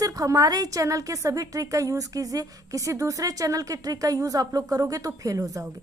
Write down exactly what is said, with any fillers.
सिर्फ हमारे चैनल के सभी ट्रिक का यूज कीजिए, किसी दूसरे चैनल के ट्रिक का यूज आप लोग करोगे तो फेल हो जाओगे।